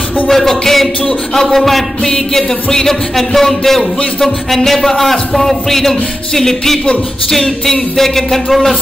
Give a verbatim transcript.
Whoever came to our right plea, give them freedom and learn their wisdom and never ask for freedom. Silly people still think they can control us.